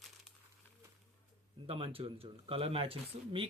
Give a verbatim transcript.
ఇంత మంచిగా ఉంది చూడండి, కలర్ మ్యాచింగ్స్. మీ